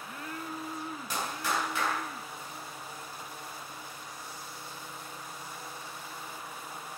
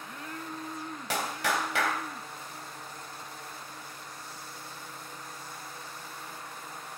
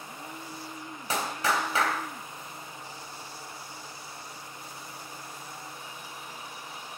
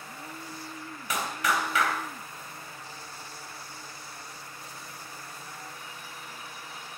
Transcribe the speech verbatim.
(no speech)